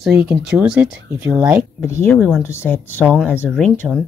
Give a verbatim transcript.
So you can choose it if you like, but here we want to set song as a ringtone.